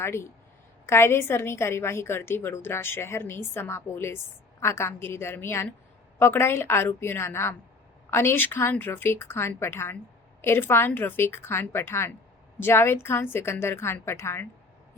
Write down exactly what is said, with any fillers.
પાડી કાયદેસરની કાર્યવાહી કરતી વડોદરા શહેરની સમા પોલીસ આ કામગીરી દરમિયાન પકડાયેલ આરોપીઓના નામ અનીશ ખાન રફીક ખાન પઠાણ, ઇરફાન રફીક ખાન પઠાણ, જાવેદ ખાન સિકંદર ખાન પઠાણ,